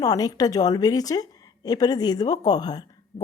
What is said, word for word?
অনেকটা জল বেরিয়েছে। এরপরে দিয়ে দেবো কভার।